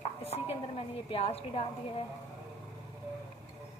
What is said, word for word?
इसी के अंदर मैंने ये प्याज भी डाल दिया है।